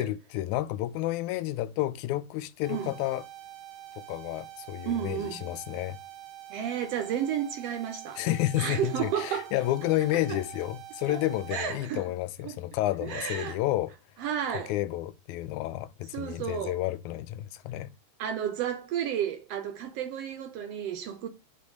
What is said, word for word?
てるって、なんか僕のイメージだと記録してる方うん。とかがそういうイメージしうんうん。ますね。えー、じゃあ全然違いました。全然違う。いや、僕のイメージですよ。それでもでもいいと思いますよ。そのカードの整理を家はい。計簿っていうのは別そうに全然そう。悪くないんじゃないですかね。あの、ざっくり、あの、カテゴリーごとに食